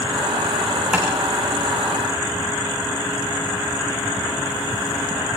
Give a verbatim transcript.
(no speech)